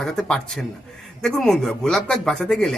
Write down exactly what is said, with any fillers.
বাঁচাতে পারছেন না। দেখুন বন্ধুরা, গোলাপ গাছ বাঁচাতে গেলে